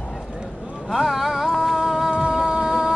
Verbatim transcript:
(no speech)